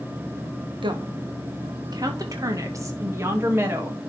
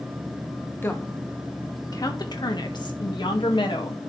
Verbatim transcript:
Go. Count the turnips in yonder meadow,